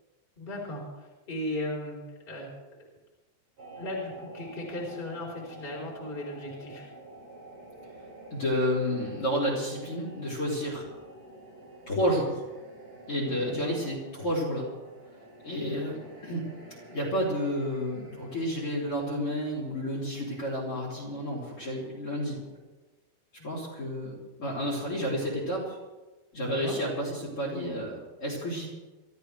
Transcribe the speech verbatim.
D'accord et hem, heu, là du coup, quel quel quel serait en fait finalement ton nouvel objectif? De, mmh, d'avoir de la discipline, de choisir trois jours et de dire: «Allez, ces trois jours-là» et heu, il y a pas de: «OK, j'irai le lendemain» ou «Le lundi, je décale à mardi». Non, non, il faut que j'aille lundi. Je pense que bah, en Australie, j'avais cette étape, j'avais réussi D'accord. à passer ce palier, heu, est-ce que j'y